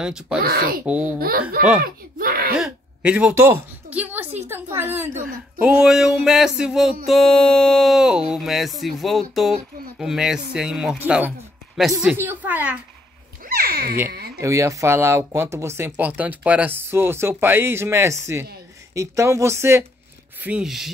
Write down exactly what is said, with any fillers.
para vai, o seu povo. Vai, oh. vai. Ele voltou? O que vocês estão falando? Oi, o Messi voltou! O Messi voltou. O Messi é imortal. Messi. O que você ia falar? Eu ia falar o quanto você é importante para o seu país, Messi. Então você fingiu.